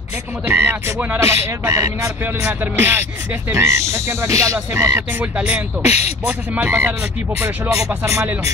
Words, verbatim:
¿Ves cómo terminaste? Bueno, ahora él va a terminar peor en la terminal de este beat. Es que en realidad lo hacemos, yo tengo el talento. Vos haces mal pasar a los tipos, pero yo lo hago pasar mal en los